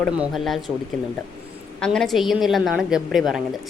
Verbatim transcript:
മോഹൻലാൽ ചോദിക്കുന്നുണ്ട്. അങ്ങനെ ചെയ്യുന്നില്ലെന്നാണ് ഗബ്രി പറഞ്ഞത്.